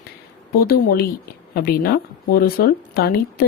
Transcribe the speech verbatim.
பொதுமொழி அப்படின்னா ஒரு சொல் தனித்து